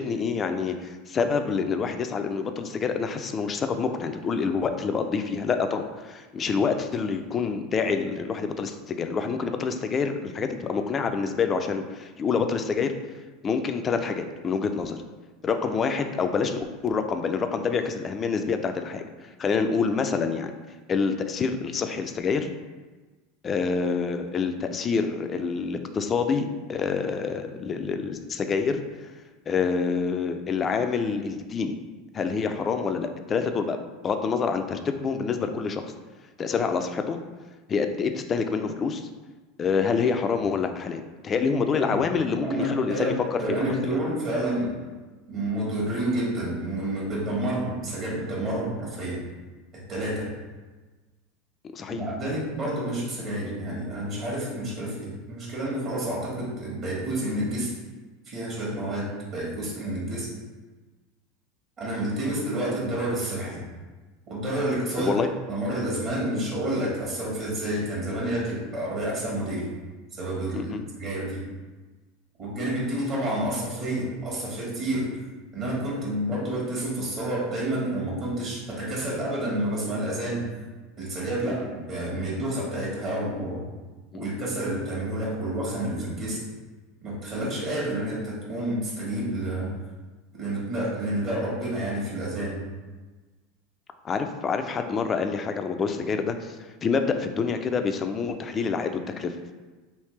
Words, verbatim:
إيه يعني سبب لإن الواحد يسعى لإنه يبطّل السجاير، أنا حاسس إنه مش سبب مقنع. أنت بتقول الوقت اللي باقضيه فيها، لأ طبعًا، مش الوقت اللي يكون داعي إن الواحد يبطّل السجاير. الواحد ممكن يبطّل السجاير، الحاجات اللي تبقى مقنعة بالنسبة له عشان يقول أبطّل السجاير، ممكن ثلاث حاجات من وجهة نظري. رقم واحد، أو بلاش نقول رقم، بل الرقم ده بيعكس الأهمية النسبية بتاعة الحاجة. خلّينا نقول مثلًا يعني التأثير الصحي للسجاير، آآ التأثير الاقتصادي آآ ل ل للسجاير، آآ العامل الديني، هل هي حرام والّا لأ؟ التلاتة دول بقى بغض النظر عن ترتيبهم بالنسبة لكل شخص، تأثيرها على صحته، هي قد إيه بتستهلك منه فلوس، آآ هل هي حرام والّا حلال؟ بيتهيأ لي هم دول العوامل اللي ممكن يخلّوا الإنسان يفكّر في يبطّل العوامل سجاير. دول فعلا مضرين جدا، م- م- بتدمرهم، السجاير بتدمرهم حرفيا التلاتة. صحيح. مع ذلك برضه بنشرب سجاير، يعني انا مش عارف المشكلة في ايه. المشكلة ان خلاص اعتقد بقت جزء من الجسم، فيها شوية مواد بقت جزء من الجسم. انا ملتمس دلوقتي الضرر الصحي والضرر الاقتصادي. والله على مر الازمان مش هقول لك اثروا فيها ازاي، كان زمان يركب عربية احسن موديل بسبب اهم. السجاير دي. والجانب الديني طبعا مأثر فيا، مأثر فيا كتير. ان انا كنت برضه بلتزم في الصلاة دايما، وما كنتش بتكاسل ابدا لما بسمع الاذان. السجاير لا، من الدوخة بتاعتها و... والكسل اللي بتعمله لك والوخم اللي في الجسم ما بتخلكش قادر ان انت تقوم تستجيب ل... لنداء لنداء ربنا يعني في الاذان. عارف عارف حد مرّة قال لي حاجة على موضوع السجاير ده، في مبدأ في الدنيا كده بيسموه تحليل العائد والتكلفة.